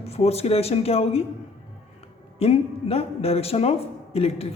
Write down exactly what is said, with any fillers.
force की direction क्या होगी, in the direction of electric